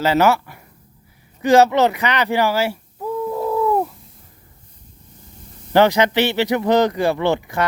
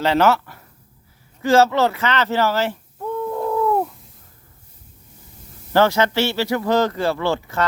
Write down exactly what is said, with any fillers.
แหละเนาะเกือบโหลดค่าพี่น้องเอ้ยน้องชัตติเป็นชุมเพอเกือบโหลดค่า